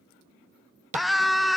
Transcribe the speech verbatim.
(no speech)